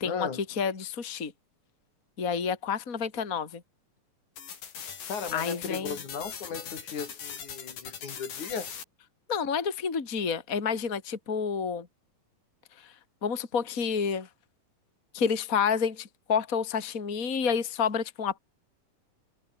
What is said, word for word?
Tem uma Ah, aqui que é de sushi. E aí é quatro e noventa e nove. cara, mas não é Aí vem. perigoso não comer sushi assim de, de fim do dia? Não, não é do fim do dia. É, imagina, tipo, vamos supor que que eles fazem, tipo, cortam o sashimi e aí sobra tipo uma